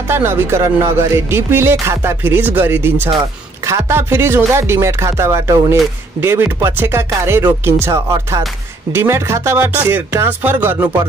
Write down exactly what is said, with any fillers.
खाता नवीकरण नगरे डिपीले खाता फ्रिज गरिदिन्छ। खाता फ्रिज हुँदा डिम्याट खाताबाट हुने डेबिट पक्षका कार्य रोकिन्छ, अर्थात् डिम्याट खाताबाट सेयर ट्रान्सफर गर्नु पर्दैन।